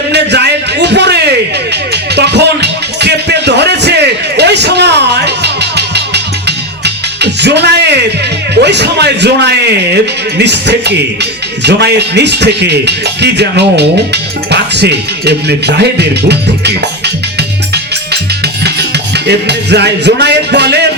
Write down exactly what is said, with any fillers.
জায়েদ উপরে তখন চেপে ধরেছে ওই সময় জোনায়েদ ওই সময় জোনায়েদ নিচ থেকে জোনায়েদ নিচ থেকে কি যেন পাচ্ছে ইবনে জায়েদের বুক থেকে। ইবনে জায়েদ জোনায়েদ বলে